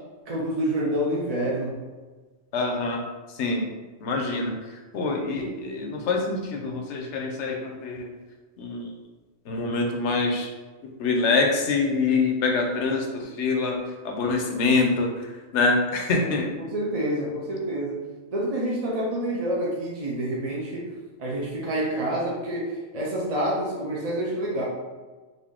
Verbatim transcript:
Campos do Jordão no inverno. Aham, sim, imagina. Pô, e, e não faz sentido vocês querem sair para ter um, um momento mais relax e pegar trânsito, fila, aborrecimento, né? Com certeza, com certeza. Tanto que a gente está até planejando aqui de, de repente, a gente ficar em casa, porque essas datas comerciais eu acho legal.